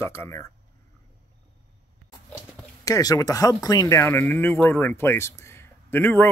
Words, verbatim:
stuck on there. Okay, so with the hub cleaned down and the new rotor in place, the new rotor